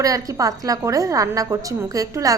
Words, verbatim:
করে আর কি পাতলা করে রান্না করছি, মুখে একটু